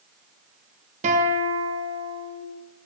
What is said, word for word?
(no speech)